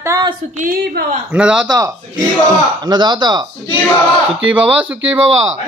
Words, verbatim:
सुखी भवा अन्नदाता सुखी भवा अन्नदाता सुखी भवा सुखी भवा सुखी भवा।